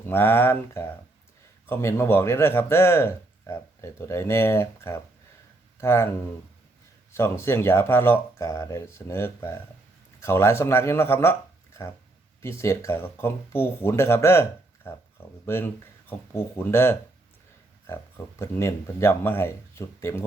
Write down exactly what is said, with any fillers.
มานครับคอมเมนต์มาบอกได้เลยครับเด้อครับได้ตัวใดแน่ครับทางช่องเสี่ยงยาพาเลาะก็ได้เสนอไปเข้าหลายสำนักอยู่เนาะครับเนาะครับพิเศษกับของปู่ขุนเด้อครับเด้อครับเข้าไปเบิ่งของปู่ขุนเด้อครับเขาเพิ่นเน้นเพิ่นย้ำมาให้สุดเต็ม